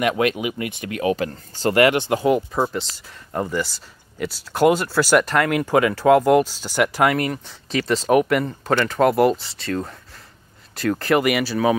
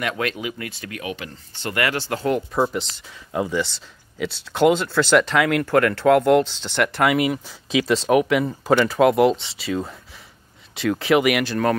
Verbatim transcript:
that white loop needs to be open. So that is the whole purpose of this. It's close it for set timing, put in twelve volts to set timing, keep this open, put in twelve volts to, to kill the engine momentarily.